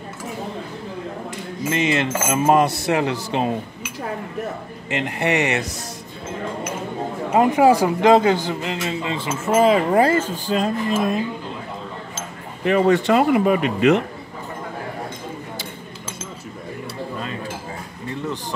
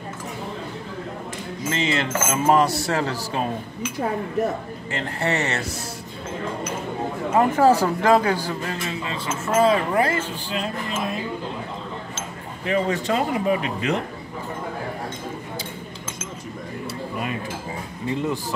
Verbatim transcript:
me and uh, Marcellus gonna enhance. I'm trying some duck and some, and, and, and some fried rice or something, you know. They're always talking about the duck. It's not too bad. I ain't too bad. Need a little salt.